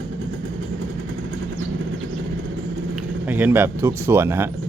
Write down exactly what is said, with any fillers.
ให้เห็นแบบทุกส่วนนะฮะ